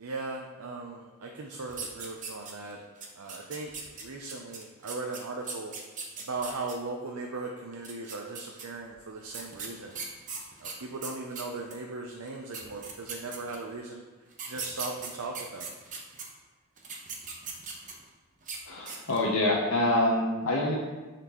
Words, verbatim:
Yeah, um, I can sort of agree with you on that. Uh, I think recently I read an article about how local neighborhood communities are disappearing for the same reason. Uh, people don't even know their neighbors' names anymore because they never had a reason to just stop and talk with them. Oh yeah, and I